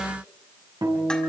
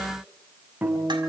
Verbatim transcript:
(no speech)